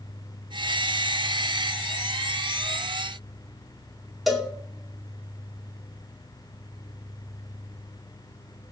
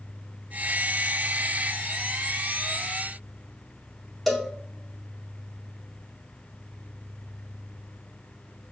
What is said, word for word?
(no speech)